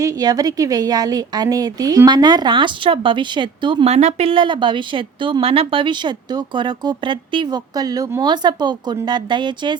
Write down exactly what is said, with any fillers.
ఎవరికి వేయాలి అనేది మన రాష్ట్ర భవిష్యత్తు, మన పిల్లల భవిష్యత్తు, మన భవిష్యత్తు కొరకు ప్రతి ఒక్కళ్ళు మోసపోకుండా దయచేసి